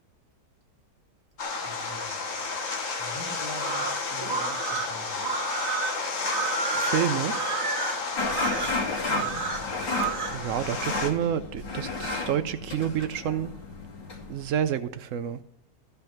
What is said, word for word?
Filme. Ja, deutsche Filme, das, das deutsche Kino bietet schon sehr, sehr gute Filme.